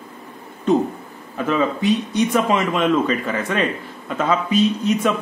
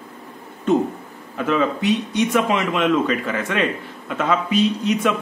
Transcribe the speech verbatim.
To. आता बघा पीईचा point मला लोकेट करायचा, राईट. आता हा पीईचा